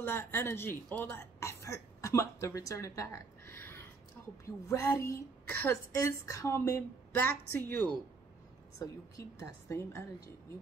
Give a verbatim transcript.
that energy, all that effort, I'm about to return it back. I hope you're ready, because it's coming back to you. So you keep that same energy. You